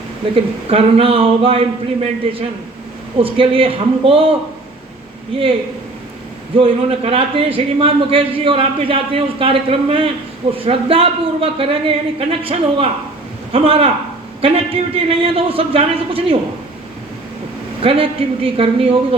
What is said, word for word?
लेकिन करना होगा इम्प्लीमेंटेशन। उसके लिए हमको ये जो इन्होंने कराते हैं श्रीमान मुकेश जी और आप भी जाते हैं उस कार्यक्रम में, वो श्रद्धापूर्वक करेंगे, यानी कनेक्शन होगा हमारा। कनेक्टिविटी नहीं है तो वो सब जाने से कुछ नहीं होगा, कनेक्टिविटी करनी होगी।